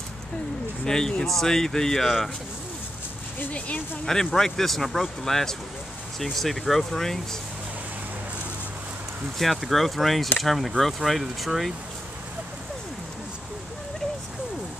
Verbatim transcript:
Now you can see the, uh, I didn't break this one, I broke the last one. So you can see the growth rings. You can count the growth rings, determine the growth rate of the tree.